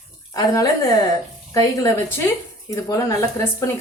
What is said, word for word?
அதனால் இந்த கைகளை வச்சு இது போல் நல்லா க்ரஷ் பண்ணி